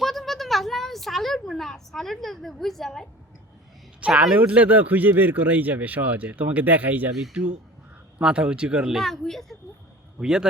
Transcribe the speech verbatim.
প্রথম প্রথম ভাবলাম সালে উঠবো না, সালে উঠলে তো বুঝ জ্বালাই। সালে উঠলে তো খুঁজে বের করাই যাবে সহজে, তোমাকে দেখাই যাবে একটু মাথা উঁচু করলে। না হুইয়া থাকবো, হুইয়া